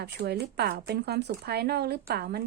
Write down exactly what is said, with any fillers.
ฉวยหรือเปล่าเป็นความสุขภายนอกหรือเปล่ามัน